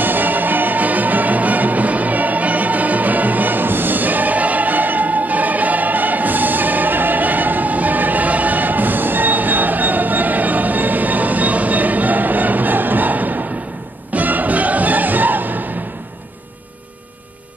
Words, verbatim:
(no speech)